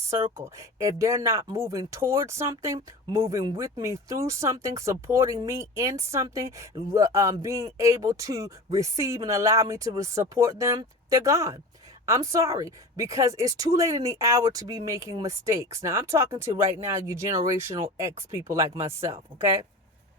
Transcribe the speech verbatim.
circle. If they're not moving towards something, moving with me through something, supporting me in something, um, being able to receive and allow me to support them, they're gone. I'm sorry, because it's too late in the hour to be making mistakes. Now, I'm talking to right now you generational X people like myself, okay?